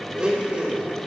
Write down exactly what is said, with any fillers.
breakthrough